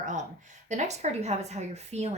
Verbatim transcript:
own. The next card you have is how you're feeling